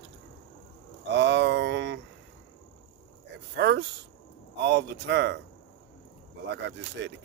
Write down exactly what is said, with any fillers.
Um, at first, all the time. But like I just said, the